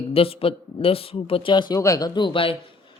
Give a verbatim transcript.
દસ દસ પચાસ એવું કાંઈક હતું ભાઈ.